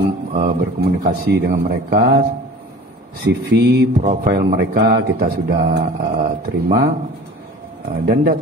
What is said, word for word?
uh, berkomunikasi dengan mereka, C V, profil mereka kita sudah uh, terima uh, dan dat